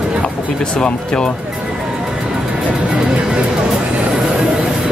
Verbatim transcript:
A pokud by se vám chtělo